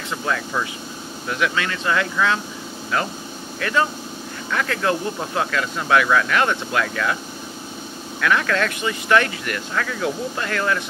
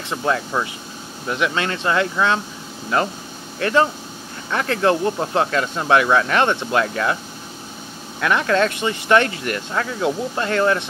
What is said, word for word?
It's a black person. Does that mean it's a hate crime? No, it don't. I could go whoop a fuck out of somebody right now that's a black guy, and I could actually stage this. I could go whoop the hell out of somebody.